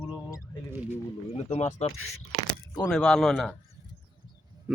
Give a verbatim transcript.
তো মাছটা কোনে ভালো না।